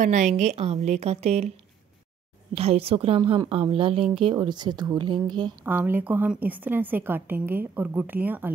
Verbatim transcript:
बनाएंगे आंवले का तेल। ढाई सौ ग्राम हम आंवला लेंगे और इसे धो लेंगे। आंवले को हम इस तरह से काटेंगे और गुठलियाँ